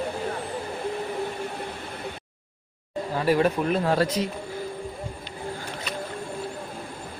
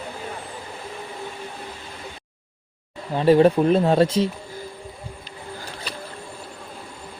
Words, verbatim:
അതുകൊണ്ട് ഇവിടെ ഫുള്ള് നിറച്ച്